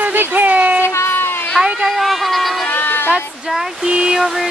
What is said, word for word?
The kids. Hi, hi Kayo. Hi. That's Jackie over